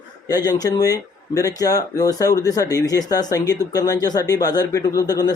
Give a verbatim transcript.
या जंक्शनमुळे मिरजच्या व्यवसाय वृद्धीसाठी विशेषतः संगीत उपकरणांच्यासाठी बाजारपेठ उपलब्ध करण्यास